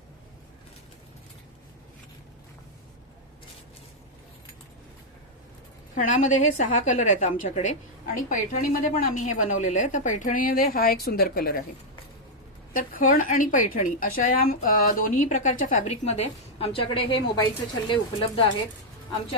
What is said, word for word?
खणामध्ये हे सहा कलर आहेत आमच्याकडे आणि पैठणीमध्ये पण आम्ही हे बनवलेलं आहे. तर पैठणीमध्ये हा एक सुंदर कलर आहे. तर खण आणि पैठणी अशा या दोन्ही प्रकारच्या फॅब्रिकमध्ये आमच्याकडे हे मोबाईलचे छल्ले उपलब्ध आहेत. आमच्या